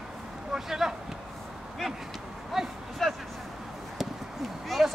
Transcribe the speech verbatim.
Forcez là. Vite. Allez, ça, ça, ça.